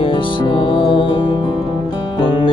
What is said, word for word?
song.